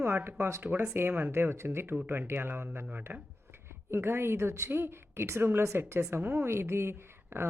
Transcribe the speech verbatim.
వాటి కాస్ట్ కూడా సేమ్ అంతే వచ్చింది, టూ ట్వంటీ అలా ఉందన్నమాట. ఇంకా ఇది వచ్చి కిడ్స్ రూమ్లో సెట్ చేసాము. ఇది